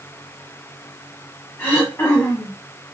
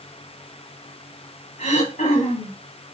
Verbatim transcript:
(no speech)